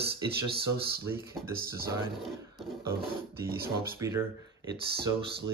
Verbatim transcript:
It's just so sleek, this design of the Swamp Speeder. It's so sleek.